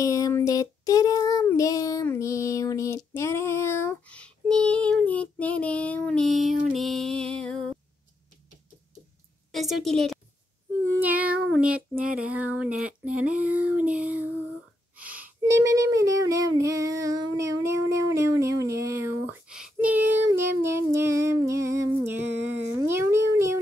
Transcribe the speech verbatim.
Dam dit dam dam new nit now new nit now new now. Özür dilerim. Now nit now now now now now. Nim nim now now now now now now now now now. Nim nim nim nim nim.